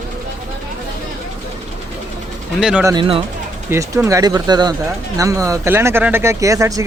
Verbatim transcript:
ಮುಂದೆ ನೋಡೋಣ ಇನ್ನು ಎಷ್ಟೊಂದು ಗಾಡಿ ಬರ್ತಾ ಇದಾವೆ ಅಂತ. ನಮ್ಮ Kalyana Karnataka K S R T C